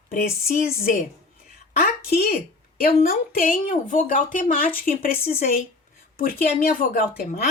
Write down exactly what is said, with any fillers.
Precise. Aqui eu não tenho vogal temática em precisei, porque a minha vogal temática